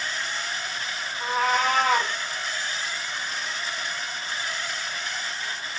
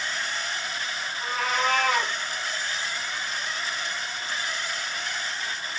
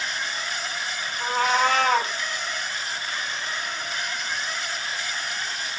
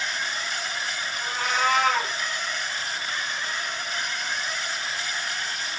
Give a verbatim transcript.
(no speech)